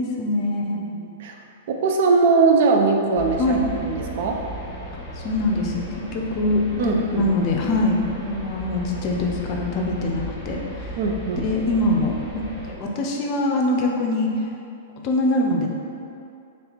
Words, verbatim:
ですね。お子さんもじゃあお肉は召しはい。上がるんですか？そうなんです。結局、うんうどなのんで、はい。あの、ちっちゃい時から食べてなくて。うん。うんうん。で、今も、私はあの逆に大人になるまで